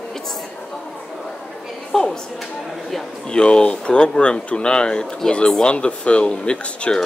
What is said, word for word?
It's both. Yeah. Your program tonight was yes. a wonderful mixture